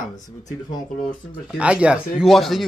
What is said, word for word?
Telefon qilaversin, bir kelib. Agar yuvoshligi